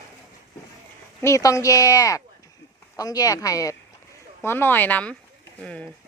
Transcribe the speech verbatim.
นี่ต้องแยกต้องแยกให้หัวหน่อยน้ำอืม